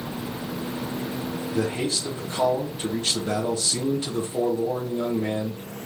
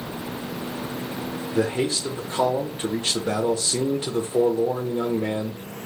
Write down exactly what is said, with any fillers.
The haste of the column to reach the battle seemed to the forlorn young man